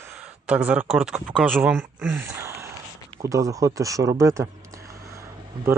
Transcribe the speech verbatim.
Так, зараз коротко покажу вам, куди заходити, що робити.